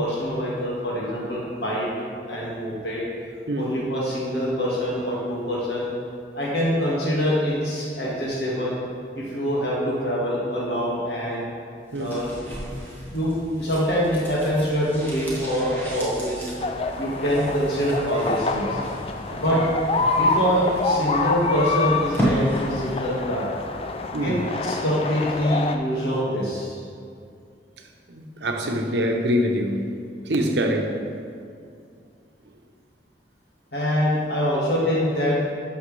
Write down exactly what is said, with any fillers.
personal vehicle, for example bike and moped, only Hmm. for single person or two person, I can consider it's adjustable. If you have to travel along and uh, Hmm. you sometimes it happens you have to wait for office, you can consider all these things. But if a single person is there in a single car, Hmm. it's completely useless. Absolutely, I agree with you. Please carry on. And I also think that